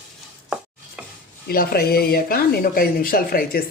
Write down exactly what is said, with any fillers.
ఇలా ఫ్రై అయ్యాక నేను ఒక ఐదు నిమిషాలు ఫ్రై చేశాను.